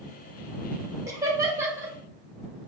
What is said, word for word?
(no speech)